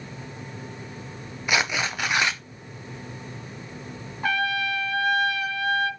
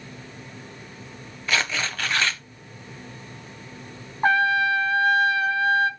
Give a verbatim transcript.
(no speech)